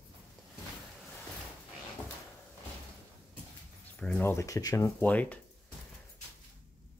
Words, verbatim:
Spraying all the kitchen white.